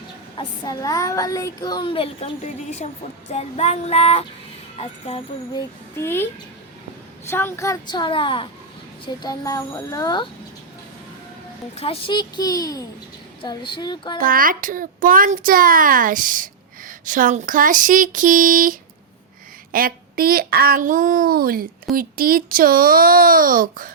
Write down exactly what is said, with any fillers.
আসসালামু আলাইকুম, welcome to education food চাইল বাংলা। আজকে আমি পড়ব একটি সংখ্যার ছড়া, সেটার নাম হলো সংখ্যা শিখি। চলো শুরু করা। পাঠ পঞ্চাশ। সংখ্যা শিখি। একটি আঙুল, দুইটি চোখ,